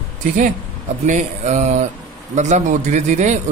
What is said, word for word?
ठीक है, अपने आ, मतलब वो धीरे धीरे